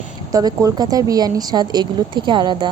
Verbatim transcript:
তবে কলকাতার বিরিয়ানির স্বাদ এগুলোর থেকে আলাদা।